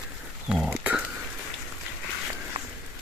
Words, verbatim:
От.